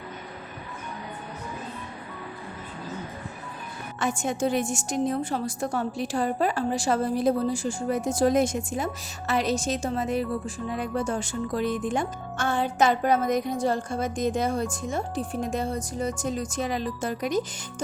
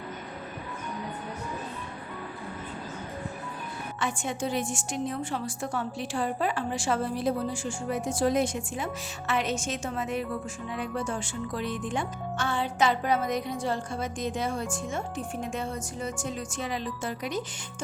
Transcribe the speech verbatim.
আচ্ছা, তো রেজিস্ট্রির নিয়ম সমস্ত কমপ্লিট হওয়ার পর আমরা সবাই মিলে বোনের শ্বশুরবাড়িতে চলে এসেছিলাম। আর এসেই তোমাদের গোপুসোনার একবার দর্শন করিয়ে দিলাম। আর তারপর আমাদের এখানে জলখাবার দিয়ে দেওয়া হয়েছিল, টিফিনে দেওয়া হয়েছিল হচ্ছে লুচি আর আলুর তরকারি। তো